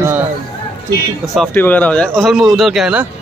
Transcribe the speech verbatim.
Softy वगैरह हो जाए। असल में उधर क्या है ना,